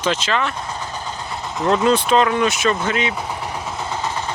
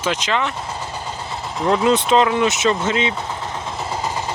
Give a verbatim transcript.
Тача в одну сторону, щоб гріб